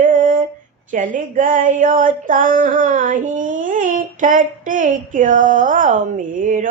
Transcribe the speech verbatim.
चल गयो ताही ठटक्यो मेरो